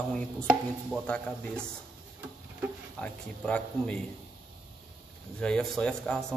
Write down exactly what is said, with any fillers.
ruim para os pintos botar a cabeça aqui para comer. Já ia, só ia ficar ração